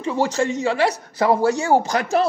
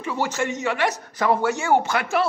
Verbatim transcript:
Le mot traditionnel, ça renvoyait au printemps.